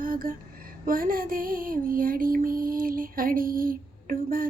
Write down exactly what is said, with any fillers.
ವನದೇವಿ ಅಡಿ ಮೇಲೆ ಅಡಿಯಿಟ್ಟು ಬರು